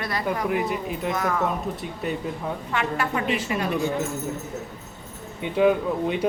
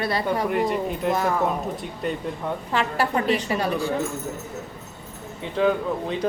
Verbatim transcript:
তারপরে এই যে এটা একটা কণ্ঠ চিক টাইপের হাত, ফাটাফাটি সুন্দর একটা ডিজাইন। এটার ওয়েট